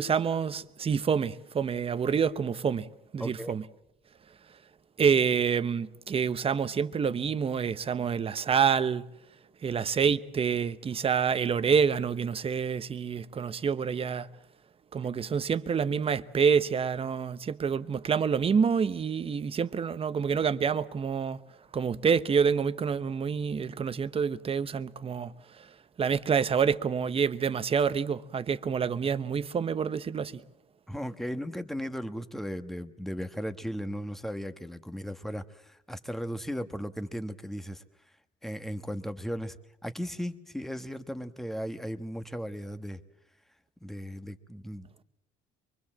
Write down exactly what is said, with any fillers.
Usamos, sí, fome, fome, aburrido es como fome, decir okay. fome. Eh, que usamos siempre lo mismo, eh, usamos la sal, el aceite, quizá el orégano, que no sé si es conocido por allá, como que son siempre las mismas especias, ¿no? Siempre mezclamos lo mismo y, y siempre no, no, como que no cambiamos como, como ustedes, que yo tengo muy, muy el conocimiento de que ustedes usan como la mezcla de sabores como yeah, demasiado rico. Aquí es como la comida es muy fome, por decirlo así. Ok, nunca he tenido el gusto de, de, de viajar a Chile, no, no sabía que la comida fuera hasta reducida, por lo que entiendo que dices en, en cuanto a opciones. Aquí sí, sí, es ciertamente hay, hay mucha variedad de, de, de,